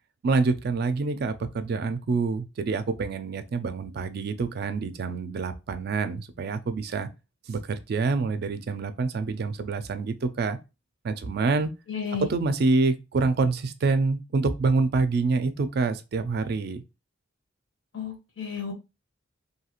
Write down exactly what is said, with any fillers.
melanjutkan lagi nih Kak pekerjaanku. Jadi aku pengen niatnya bangun pagi gitu kan di jam delapanan supaya aku bisa bekerja mulai dari jam delapan sampai jam sebelasan gitu Kak. Nah cuman aku Oke. tuh masih kurang konsisten untuk bangun paginya itu Kak setiap hari. Oke.